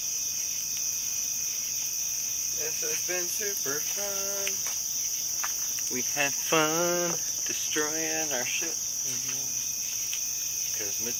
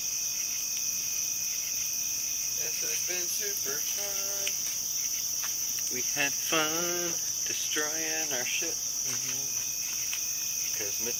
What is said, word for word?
This has been super fun. We had fun destroying our shit. Mm-hmm. Cause